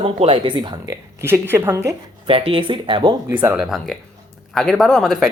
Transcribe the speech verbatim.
এবং কোলাইপেসই ভাঙে। কিসে কিসে ভাঙে? ফ্যাটি অ্যাসিড এবং গ্লিসারলে ভাঙে। আগের বারও আমাদের